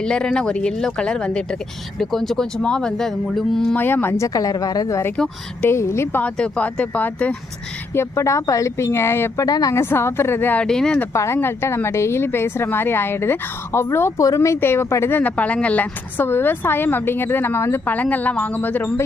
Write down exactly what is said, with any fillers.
வெள்ளரன ஒரு yellow colour வந்துட்டுருக்கு. இப்படி கொஞ்சம் கொஞ்சமாக வந்து அது முழுமையாக மஞ்சள் கலர் வர்றது வரைக்கும் டெய்லி பார்த்து பார்த்து பார்த்து எப்படா பழுப்பீங்க, எப்படா நாங்கள் சாப்பிட்றது அப்படின்னு அந்த பழங்கள்கிட்ட நம்ம டெய்லி பேசுகிற மாதிரி ஆகிடுது. அவ்வளோ பொறுமை தேவைப்படுது அந்த பழங்களில். ஸோ விவசாயம் அப்படிங்கிறது நம்ம வந்து பழங்கள்லாம் வாங்கும்போது ரொம்ப